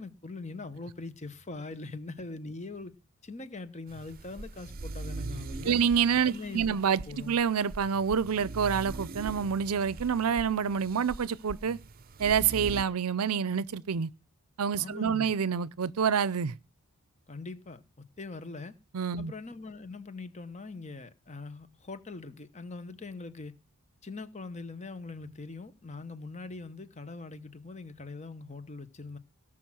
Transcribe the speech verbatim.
எனக்கு புரியல. நீ என்ன அவ்ளோ பெரிய செஃப்பா? இல்ல என்ன இது? நீயே ஒரு சின்ன கேட்டரிங் தான். அதுக்கு தகுந்த காசு போட்டா தானங்க ஆகும். இல்ல நீங்க என்ன நெனச்சுட்டீங்க? நம்ம பட்ஜெட்டுக்குள்ள இவங்க இருப்பாங்க. ஊருக்குள்ள இருக்க ஒரு ஆள கூப்பிட்டு நம்ம முடிஞ்ச வரைக்கும் நம்மளால என்ன பண்ண முடியுமோ, இன்னும் கொஞ்சம் கூட்டு ஏதாவது செய்யலாம் அப்படிங்கிற மாரி நீங்க நெனச்சிருப்பீங்க. அவங்க ஆமாங்க. சொன்னோனே இது நமக்கு ஒத்து வராது. கண்டிப்பா. ஒத்தே வரல. ம். அப்புறம் என்ன ப என்ன பண்ணிட்டோம்னா, இங்க அ ஹோட்டல் இருக்கு. அங்க வந்துட்டு எங்களுக்கு சின்ன குழந்தையிலேருந்தே அவங்கள எங்களுக்கு தெரியும். நாங்க முன்னாடி வந்து கடை வாடகைக்கு விட்டுருக்கும்போது, எங்க கடையில தான் அவங்க ஹோட்டல் வச்சிருந்தாங்க.